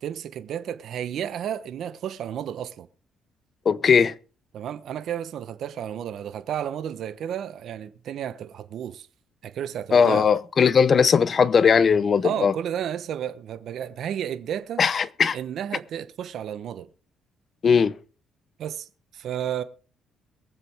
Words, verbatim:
تمسك الداتا تهيئها انها تخش على موديل اصلا. اوكي. تمام. انا كده بس ما دخلتهاش على موديل، انا دخلتها على موديل زي كده يعني الدنيا هتبقى هتبوظ، accuracy هتبقى اه ضايعه. اه كل ده انت لسه بتحضر يعني للموديل؟ اه كل اه. ده انا لسه ب- ب- بج- بهيئ الداتا انها ت- تخش على الموديل. امم. بس ف